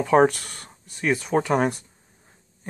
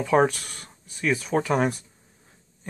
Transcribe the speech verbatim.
parts. See, it's four times.